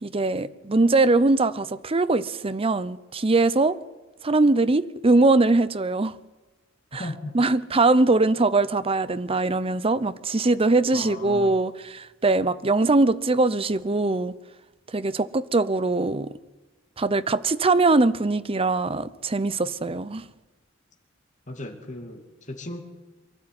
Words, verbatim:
이게 문제를 혼자 가서 풀고 있으면 뒤에서 사람들이 응원을 해줘요. 막 다음 돌은 저걸 잡아야 된다 이러면서 막 지시도 아, 해주시고, 네, 막 영상도 찍어주시고 되게 적극적으로 다들 같이 참여하는 분위기라 재밌었어요. 맞아요. 그, 제 친,